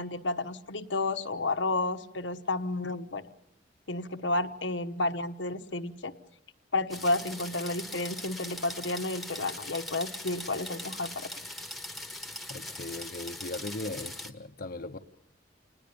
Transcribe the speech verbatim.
de plátanos fritos o arroz, pero está muy bueno. Tienes que probar el variante del ceviche para que puedas encontrar la diferencia entre el ecuatoriano y el peruano, y ahí puedes decidir cuál es el mejor para ti. Ok, ok, fíjate que también lo puedo.